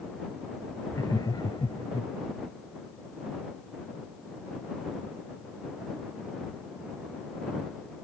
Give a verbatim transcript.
(no speech)